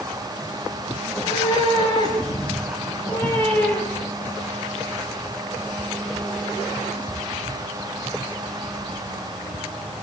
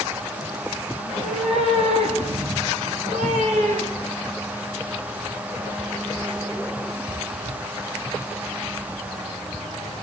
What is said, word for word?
(no speech)